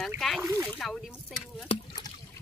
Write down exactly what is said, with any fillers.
Cái dưới này đâu đi mất tiêu nữa.